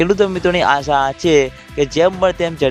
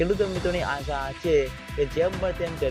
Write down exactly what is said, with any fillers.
ખેડૂતો મિત્રોની આશા છે કે જેમ બને તેમ